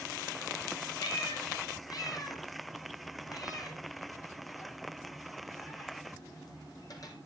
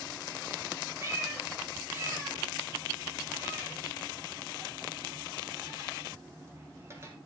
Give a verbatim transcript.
(no speech)